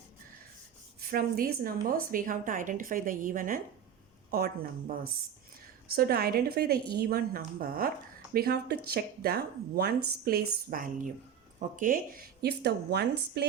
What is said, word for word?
From these numbers, we have to identify the even and odd numbers. So to identify the even number, we have to check the ones place value. Okay, if the ones place